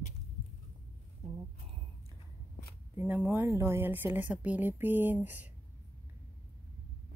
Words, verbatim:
Tingnan mo, loyal sila sa Philippines.